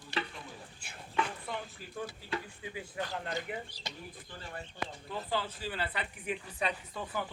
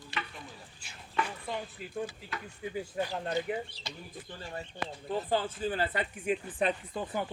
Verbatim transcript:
to'qson uchli to'rt ikki uch besh raqamlariga to'qson uchli bilan sakkiz yetmish sakkiz to'qson